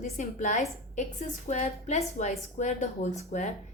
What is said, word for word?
This implies x square plus y square the whole square